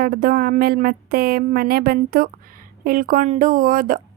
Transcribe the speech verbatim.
ಆಡ್ದೋ. ಆಮೇಲೆ ಮತ್ತೆ ಮನೆ ಬಂತು, ಇಳ್ಕೊಂಡು ಹೋದೋ.